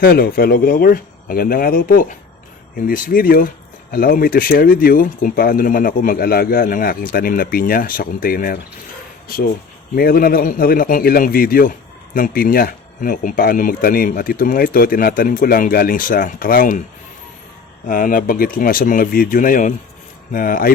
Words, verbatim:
Hello fellow grower, magandang araw po. In this video, allow me to share with you kung paano naman ako mag-alaga ng aking tanim na pinya sa container. So, meron na, na rin akong ilang video ng pinya, ano, kung paano magtanim. At ito mga ito, tinatanim ko lang galing sa crown. Uh, nabanggit ko nga sa mga video na yon na